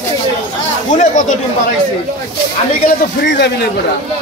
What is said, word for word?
কোনে কত ডিম বাড়াইছে আমি গেলে তো ফ্রি যাবি না